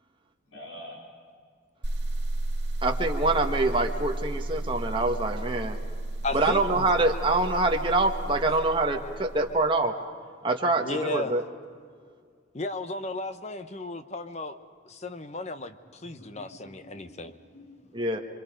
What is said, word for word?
I think one I made like fourteen cents on it. I was like, man, I but I don't know how to. I don't know how to get off. Like I don't know how to cut that part off. I tried to do it, Yeah. but Yeah, I was on there last night and people were talking about sending me money. I'm like, please do not send me anything. yeah.